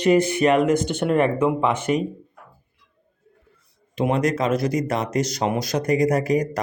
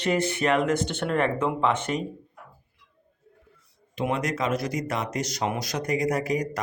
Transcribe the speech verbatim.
সে শিয়ালদা স্টেশনের একদম পাশেই। তোমাদের কারো যদি দাঁতের সমস্যা থেকে থাকে